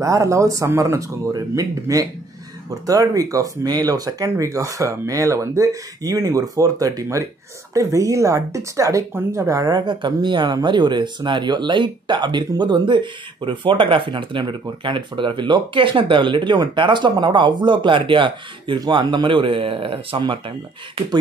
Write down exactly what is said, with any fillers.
வேறு லெவல் சம்மர்னு வச்சுக்கோங்க. ஒரு மிட் மே, ஒரு தேர்ட் வீக் ஆஃப் மேல, ஒரு செகண்ட் வீக் ஆஃப் மேல வந்து ஈவினிங் ஒரு ஃபோர் தேர்ட்டி மாதிரி அப்படியே வெயில் அடிச்சுட்டு அப்படியே கொஞ்சம் அப்படியே அழகாக கம்மியான மாதிரி ஒரு சினாரியோ லைட்டாக அப்படி இருக்கும்போது வந்து ஒரு ஃபோட்டோகிராஃபி நடத்தினே அப்படி இருக்கும். ஒரு கேண்டிட் ஃபோட்டோகிராஃபி, லொக்கேஷனே தேவையில்லை, லிட்டரலி உங்கள் டெரஸில் பண்ணால் கூட அவ்வளோ கிளாரிட்டியாக இருக்கும். அந்த மாதிரி ஒரு சம்மர் டைமில் இப்போ